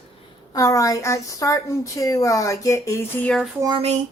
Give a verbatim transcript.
Alright, it's starting to uh, get easier for me.